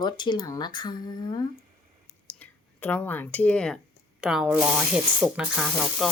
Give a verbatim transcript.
รสทีหลังนะคะระหว่างที่เรารอเห็ดสุกนะคะเราก็